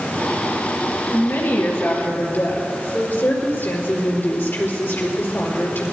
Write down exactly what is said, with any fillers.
Many years after her death, circumstances induced her sister Cassandra to